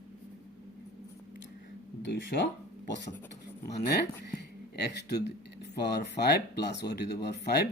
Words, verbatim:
দুইশো পঁচাত্তর মানে x to the power five plus Y to the power five